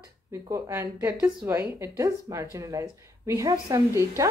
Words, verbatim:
because, and that is why it is marginalized. We have some data